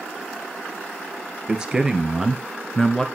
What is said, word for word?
It's getting on. Now what